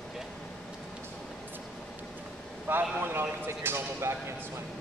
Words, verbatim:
Okay. Five more, then I'll let you take your normal backhand swing.